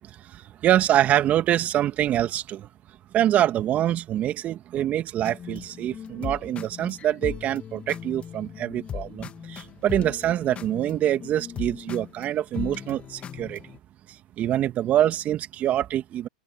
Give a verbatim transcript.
Yes, I have noticed something else too. Friends are the ones who makes it it makes life feel safe, not in the sense that they can protect you from every problem, but in the sense that knowing they exist gives you a kind of emotional security. Even if the world seems chaotic, even